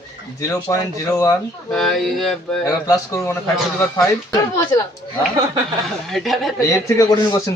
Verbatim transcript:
zero point zero one এবার plus করব মানে five to the power five এর থেকে কঠিন কোশ্চেন